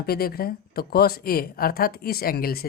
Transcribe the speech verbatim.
पे देख रहे हैं तो कॉस ए अर्थात इस एंगल से